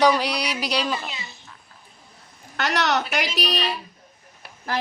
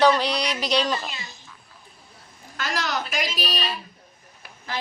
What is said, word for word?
Daw ibigay mo. Ano? thirty?